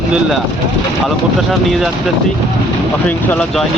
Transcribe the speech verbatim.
আলহামদুলিল্লাহ ভালো প্রত্যাশা নিয়ে যাচ্ছি। অসংখ্য জয়